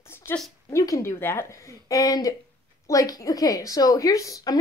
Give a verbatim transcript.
just, you can do that. And, like, okay, so here's, I'm